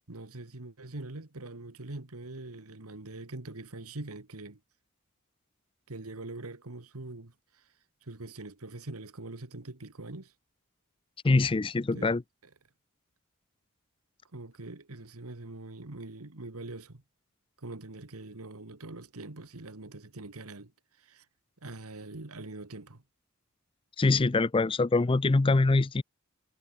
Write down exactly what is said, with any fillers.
No sé si nacionales, pero dan mucho el ejemplo de- del man de Kentucky Fried Chicken, que, que él llegó a lograr como su, sus cuestiones profesionales como a los setenta y pico años. Sí, sí, sí, Entonces, total. como que eso se me hace muy, muy, muy valioso. Como entender que no, no todos los tiempos y las metas se tienen que dar al, al, al mismo tiempo. Sí, sí, tal cual. O sea, todo el mundo tiene un camino distinto